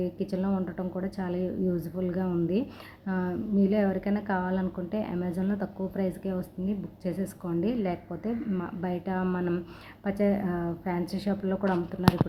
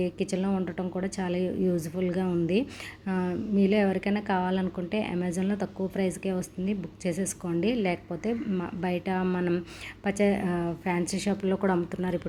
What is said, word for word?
కిచెన్లో ఉండటం కూడా చాలా యూజ్ఫుల్గా ఉంది. మీలో ఎవరికైనా కావాలనుకుంటే అమెజాన్లో తక్కువ ప్రైస్కే వస్తుంది, బుక్ చేసేసుకోండి. లేకపోతే బయట మనం పచ్చ ఫ్యాన్సీ షాప్లో కూడా అమ్ముతున్నారు. ఇప్పుడు